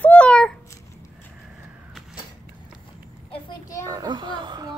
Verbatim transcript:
floor. If we do on the floor, floor.